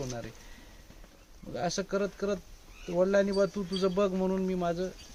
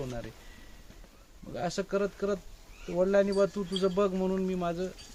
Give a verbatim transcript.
होणार आहे. मग असं करत करत वडिलांनी बा तू तुझं बघ म्हणून मी माझं